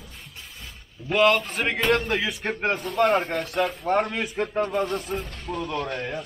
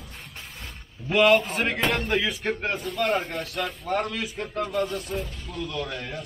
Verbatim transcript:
Bu altısı bir kilo'nun da yüz kırk lirası var arkadaşlar. Var mı yüz kırktan fazlası? Bunu da oraya yaz.